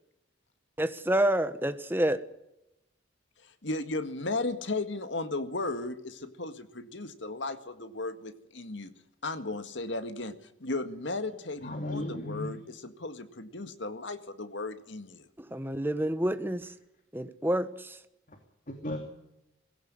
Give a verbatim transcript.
Yes, sir. That's it. You're, you're meditating on the word is supposed to produce the life of the word within you. I'm going to say that again. You're meditating on the word is supposed to produce the life of the word in you. I'm a living witness. It works.